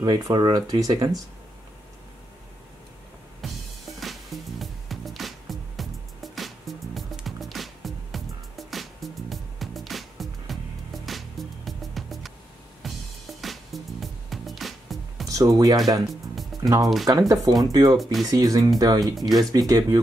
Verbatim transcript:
wait for uh, three seconds. So we are done. Now connect the phone to your P C using the U S B cable you